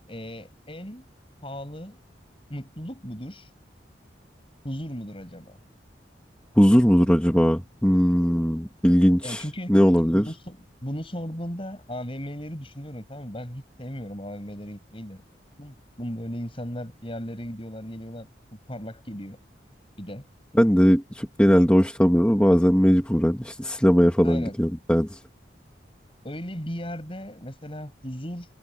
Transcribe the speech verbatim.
Ee, en pahalı mutluluk mudur? Huzur mudur acaba? Huzur mudur acaba? Hmm, Ya ilginç. çünkü Ne bunu olabilir? so- bunu sorduğunda A V M'leri düşünüyorum, tamam mı? Ben hiç sevmiyorum A V M'lere gitmeyi de. Bunun böyle insanlar bir yerlere gidiyorlar, geliyorlar. Çok parlak geliyor bir de. Ben de çok genelde hoşlanmıyorum ama bazen mecburen işte sinemaya falan Aynen. gidiyorum sadece. Öyle bir yerde mesela huzur